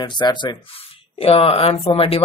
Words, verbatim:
it's that side. Yeah, and for my device